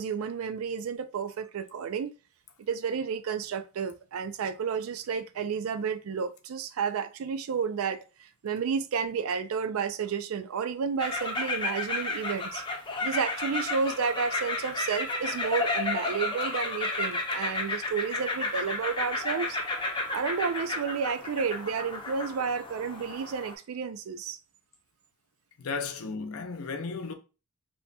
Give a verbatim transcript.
Human memory isn't a perfect recording, it is very reconstructive, and psychologists like Elizabeth Loftus have actually showed that memories can be altered by suggestion or even by simply imagining events. This actually shows that our sense of self is more malleable than we think, and the stories that we tell about ourselves aren't always solely accurate, they are influenced by our current beliefs and experiences. That's true. And when you look